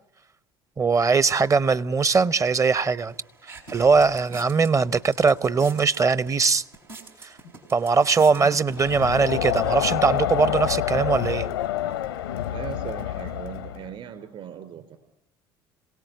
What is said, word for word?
وعايز حاجة ملموسة، مش عايز أي حاجة. اللي هو يا عمي ما الدكاترة كلهم قشطة يعني بيس. فمعرفش هو مأزم الدنيا معانا ليه كده، معرفش انت عندكم برضو نفس الكلام ولا ايه؟ لا يا اسطى، ولا حاجه. هو انت يعني ايه عندكم على ارض الواقع؟